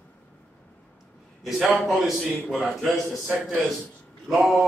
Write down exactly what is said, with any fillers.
His health policy will address the sector's long